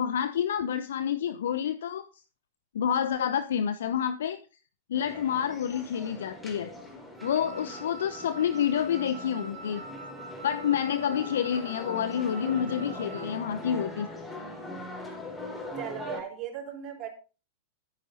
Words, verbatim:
वहाँ की ना बरसाने की होली तो बहुत ज्यादा फेमस है। वहां पे लठमार होली खेली जाती है। वो उस वो तो सबने वीडियो भी देखी होंगी, बट मैंने कभी खेली नहीं है वो वाली होली। मुझे भी खेलनी है वहाँ की होली। चलो यार, ये तो तुमने बट